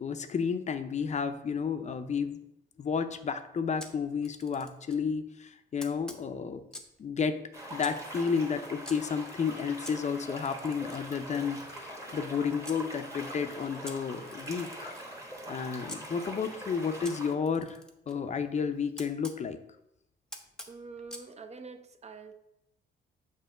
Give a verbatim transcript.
uh, screen time. We have, you know, uh, we've watched back to back movies to actually, you know, uh, get that feeling that okay, something else is also happening other than the boring work that we did on the week. And what about you? What is your uh, ideal weekend look like? Mm, again, it's I'll